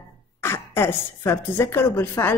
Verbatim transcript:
اس، فبتذكروا بالفعل